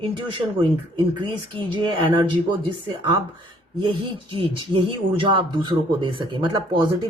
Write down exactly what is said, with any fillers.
Intuition को increase कीजिए, energy को, जिससे आप यही चीज, यही ऊर्जा आप दूसरों को दे सके। मतलब पॉजिटिव